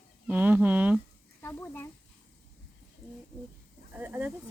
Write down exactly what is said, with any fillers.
Угу. Та буде.